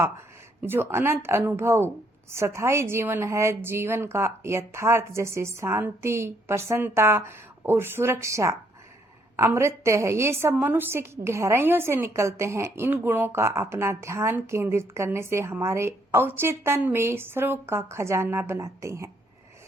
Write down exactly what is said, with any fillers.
जो अनंत अनुभव स्थायी जीवन है, जीवन का यथार्थ जैसे शांति, प्रसन्नता और सुरक्षा अमृत्य है, ये सब मनुष्य की गहराइयों से निकलते हैं। इन गुणों का अपना ध्यान केंद्रित करने से हमारे अवचेतन में सर्व का खजाना बनाते हैं।